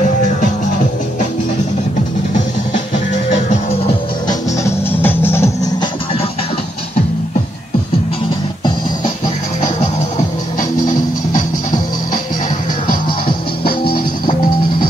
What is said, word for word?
(no speech)